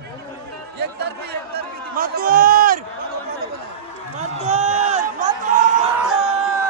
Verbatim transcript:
एक तरफी एक तरफी मधुर मधुर मधुर